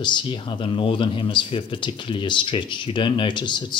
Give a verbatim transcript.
to see how the northern hemisphere particularly is stretched. You don't notice it